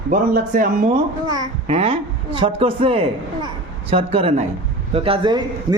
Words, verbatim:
গরম লাগছে আম্মু? হ্যাঁ শর্ট করছে? শর্ট করে নাই তো কাজে